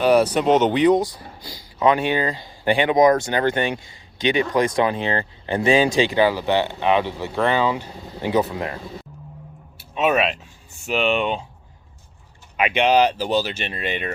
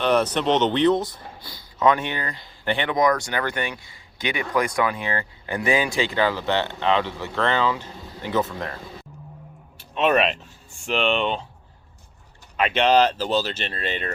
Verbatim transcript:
uh, assemble the wheels on here, the handlebars and everything, get it placed on here, and then take it out of the bat, out of the ground and go from there. All right, so I got the welder generator